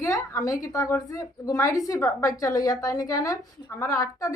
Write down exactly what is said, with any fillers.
গিয়ে আমি কিতা করছি ঘুমাই দিছি বাচ্চা লইয়া তাই নাকি আমার আটটা